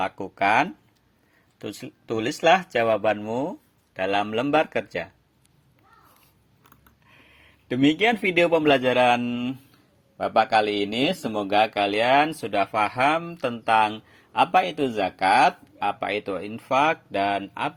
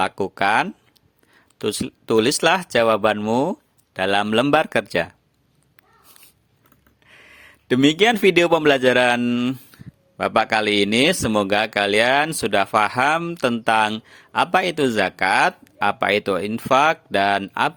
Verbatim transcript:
lakukan. Tulislah jawabanmu dalam lembar kerja. Demikian video pembelajaran Bapak kali ini. Semoga kalian sudah paham tentang apa itu zakat, apa itu infak, dan apa